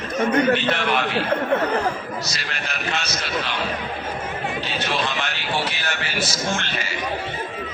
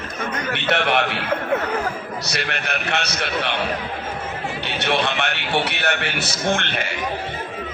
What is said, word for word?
बबीता भाभी से मैं दरखास्त करता हूँ कि जो हमारी कोकिला बेन स्कूल है